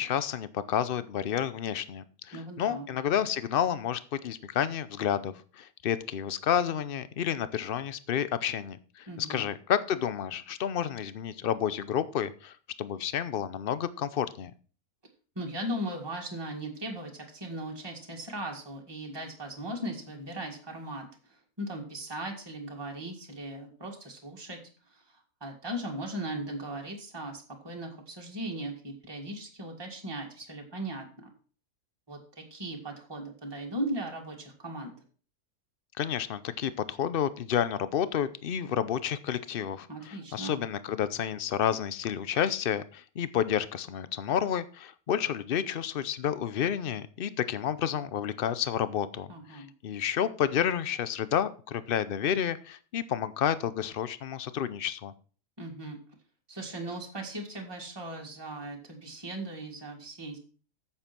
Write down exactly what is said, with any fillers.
часто не показывают барьеры внешне. Ну вот Ну, да. иногда сигналом может быть избегание взглядов, редкие высказывания или напряженность при общении. Мгм. Скажи, как ты думаешь, что можно изменить в работе группы, чтобы всем было намного комфортнее? Ну, я думаю, важно не требовать активного участия сразу и дать возможность выбирать формат. Ну, там, писать или говорить, или просто слушать. А также можно, наверное, договориться о спокойных обсуждениях и периодически уточнять, все ли понятно. Вот такие подходы подойдут для рабочих команд? Конечно, такие подходы вот идеально работают и в рабочих коллективах, Отлично. особенно когда ценится разный стиль участия и поддержка становится нормой, больше людей чувствуют себя увереннее и таким образом вовлекаются в работу. Ага. И еще поддерживающая среда укрепляет доверие и помогает долгосрочному сотрудничеству. Мгм. Слушай, ну спасибо тебе большое за эту беседу и за все